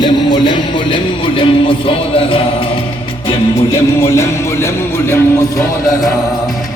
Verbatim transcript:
లెమ్ము లెమ్ము లెమ్ము లెమ్ము సోదరా, లెమ్ము లెమ్ము లెమ్ము లెమ్ము లెమ్ము సోదరా.